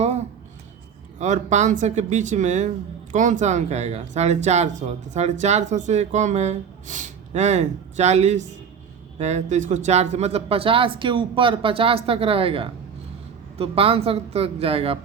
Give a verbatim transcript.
और पाँच सौ के बीच में कौन सा अंक आएगा? साढ़े चार सौ। तो साढ़े चार सौ से कम है हैं चालीस है, तो इसको चार से मतलब पचास के ऊपर पचास तक रहेगा तो पाँच सौ तक जाएगा।